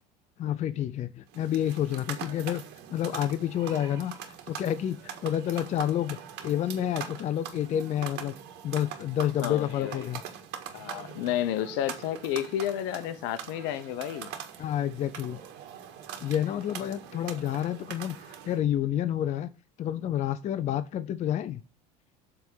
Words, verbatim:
हाँ फिर ठीक है। मैं भी यही सोच रहा था क्योंकि अगर मतलब आगे पीछे हो जाएगा ना तो क्या है कि पता चला चार लोग ए वन में है तो चार लोग ए टेन में है, मतलब दस दस डब्बे का हाँ फर्क हो गया। नहीं नहीं, उससे अच्छा है कि एक ही जगह जा रहे हैं, साथ में ही जाएंगे भाई। हाँ एग्जैक्टली। ये है ना मतलब यार थोड़ा जा रहा है तो कम से कम, यार रियूनियन हो रहा है तो कम से कम रास्ते और बात करते तो जाएं।